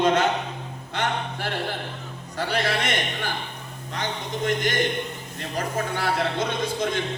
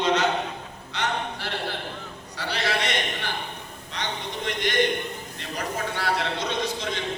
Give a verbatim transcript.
సరే సరే సర్లే కానీ బాగా పొద్దుపోయింది నేను పడుకుంటున్నా జర గొర్రెలు తీసుకోరు మీరు